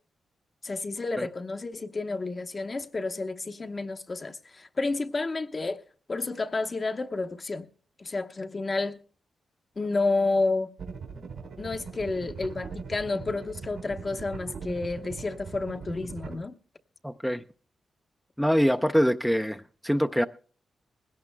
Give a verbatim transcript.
O sea, sí se le Pues, reconoce y sí tiene obligaciones, pero se le exigen menos cosas, principalmente por su capacidad de producción. O sea, pues al final no, no es que el, el Vaticano produzca otra cosa más que de cierta forma turismo, ¿no? ok. No, y aparte de que siento que